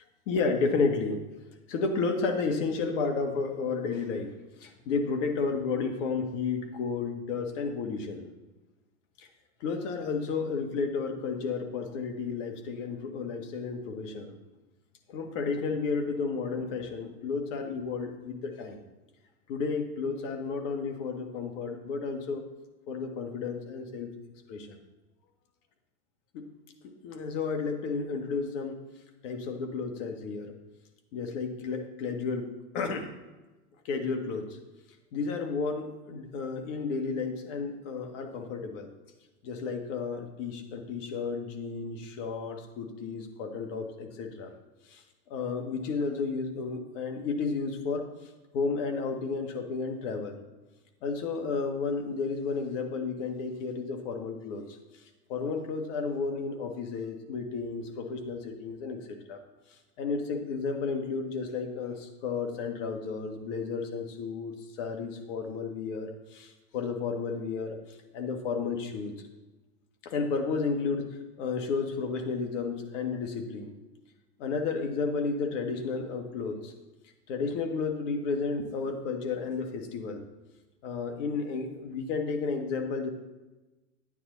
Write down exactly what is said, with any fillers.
Yeah, definitely. So the clothes are the essential part of our, our daily life. They protect our body from heat, cold, dust, and pollution. Clothes are also reflect our culture, personality, lifestyle, and pro- uh, lifestyle and profession. From traditional wear to the modern fashion, clothes are evolved with the time. Today, clothes are not only for the comfort but also for the confidence and self-expression. So I'd like to introduce some types of the clothes as here, just like cla- casual casual clothes. These are worn uh, in daily lives and uh, are comfortable, just like uh, t- a t-shirt, jeans, shorts, kurtis, cotton tops, et cetera. Uh, which is also used uh, and it is used for home and outing and shopping and travel. Also, uh, one there is one example we can take here is the formal clothes. Formal clothes are worn in offices, meetings, professional settings, and et cetera. And its ex- example include just like uh, skirts and trousers, blazers and suits, saris, formal wear for the formal wear, and the formal shoes. And purpose includes uh, shows professionalism and discipline. Another example is the traditional uh, clothes. Traditional clothes represent our culture and the festival. Uh, in uh, we can take an example